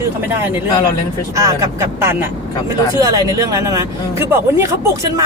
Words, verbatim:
ชื่อเขาไม่ได้ในเรื่องเราเล่นฟิชกับกับตันอ่ะไม่รู้ชื่ออะไรในเรื่องนั้นนะนะคือบอกว่าเนี่ยเขาปลุกฉันมา